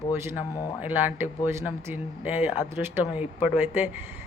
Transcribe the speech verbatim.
భోజనము ఇలాంటి భోజనం తినే అదృష్టం ఇప్పుడైతే